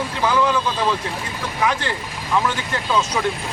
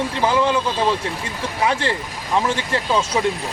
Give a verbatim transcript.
মন্ত্রী ভালো ভালো কথা বলছেন, কিন্তু কাজে আমরা দেখছি একটা অশ্বডিম্ব।